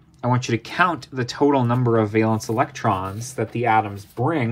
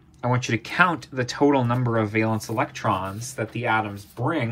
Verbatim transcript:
I want you to count the total number of valence electrons that the atoms bring